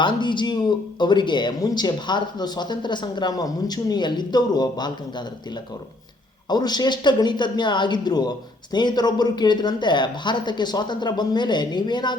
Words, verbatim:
ಗಾಂಧೀಜಿಯು ಅವರಿಗೆ ಮುಂಚೆ ಭಾರತದ ಸ್ವಾತಂತ್ರ್ಯ ಸಂಗ್ರಾಮ ಮುಂಚೂಣಿಯಲ್ಲಿದ್ದವರು ಬಾಲ್ ಗಂಗಾಧರ ತಿಲಕ್ ಅವರು. ಅವರು ಶ್ರೇಷ್ಠ ಗಣಿತಜ್ಞ ಆಗಿದ್ದರು. ಸ್ನೇಹಿತರೊಬ್ಬರು ಕೇಳಿದ್ರಂತೆ, ಭಾರತಕ್ಕೆ ಸ್ವಾತಂತ್ರ್ಯ ಬಂದ ಮೇಲೆ ನೀವೇನಾಗ